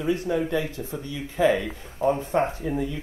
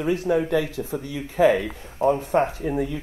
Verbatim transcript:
There is no data for the U K on fat in the U K.